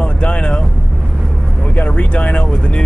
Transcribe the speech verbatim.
on the dyno. We got to re-dyno with the new